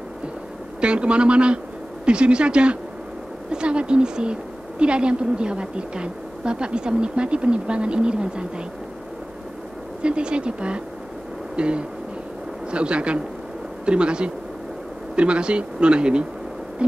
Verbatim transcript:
Jangan kemana-mana. Di sini saja. Pesawat ini safe. Tidak ada yang perlu dikhawatirkan. Bapak bisa menikmati penerbangan ini dengan santai. Santai saja, Pak. Ya, ya. Saya usahakan. Terima kasih. Terima kasih, Nona Heni.